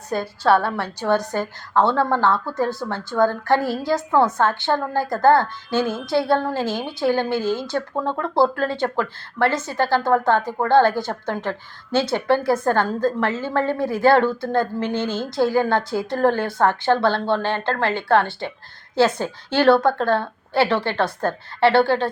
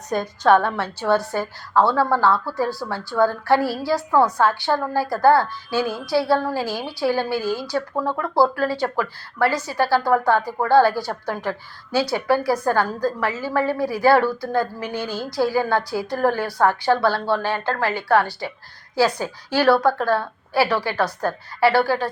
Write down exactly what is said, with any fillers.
Sir చాలా మంచివారు sir. అవునమ్మా నాకు తెలుసు మంచివారని, కానీ ఏం చేస్తాం, సాక్ష్యాలు ఉన్నాయి కదా, నేను ఏం చేయగలను, నేను ఏమి చేయలేను, మీరు ఏం చెప్పుకున్నా కూడా కోర్టులోనే చెప్పుకోండి. మళ్ళీ సీతాకాంత్ వాళ్ళ తాతయ్య కూడా అలాగే చెప్తుంటాడు, నేను చెప్పాను కదా సార్, అంద మళ్ళీ మళ్ళీ మీరు ఇదే అడుగుతున్నారు, నేను ఏం చేయలేను, నా చేతుల్లో లేవు, సాక్ష్యాలు బలంగా ఉన్నాయంటాడు మళ్ళీ కానిస్టేబుల్. ఎస్ఏ ఈ లోపు అక్కడ అడ్వకేట్ వస్తారు. అడ్వకేట్